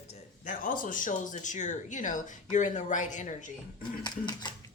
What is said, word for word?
That also shows that you're, you know, you're in the right energy.